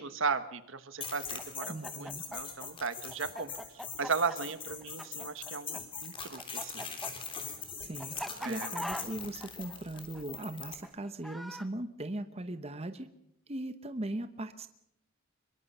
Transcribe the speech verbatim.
sabe? Pra você fazer, demora muito, não? Então tá, então já compro. Mas a lasanha pra mim, assim, eu acho que é um, um truque, assim. Sim, e acaba que você comprando a massa caseira, você mantém a qualidade e também a parte